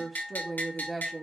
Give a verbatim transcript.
struggling with his action.